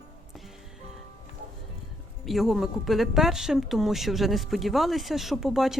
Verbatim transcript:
Його ми купили першим, тому що вже не сподівалися, що побачимо